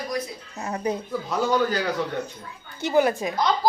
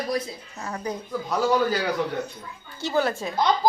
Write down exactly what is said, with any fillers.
বসে। হ্যাঁ দে, ভালো ভালো জায়গা সব যাচ্ছে। কি বলেছে?